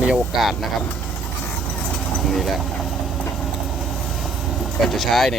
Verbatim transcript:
มีโอกาสนะครับนี่แหละก็จะใช้ใน